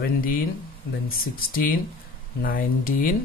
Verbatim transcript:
seventeen, then sixteen, nineteen,